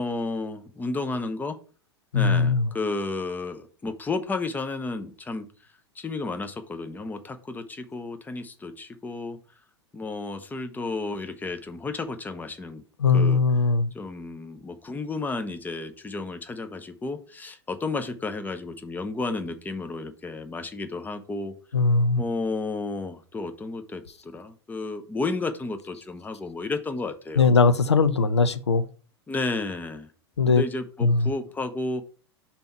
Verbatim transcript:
어 운동하는 거 네 어. 그 뭐 부업하기 전에는 참 취미가 많았었거든요. 뭐 탁구도 치고 테니스도 치고 뭐 술도 이렇게 좀 홀짝홀짝 마시는 그 아. 좀 뭐 궁금한 이제 주종을 찾아 가지고 '어떤 맛일까?' 해 가지고 좀 연구하는 느낌으로 이렇게 마시기도 하고 아. 뭐 또 어떤 것도 했더라? 그 모임 같은 것도 좀 하고 뭐 이랬던 것 네. 같아요. 나가서 사람들도 만나시고. 네. 근데 근데 이제 뭐 음. 부업하고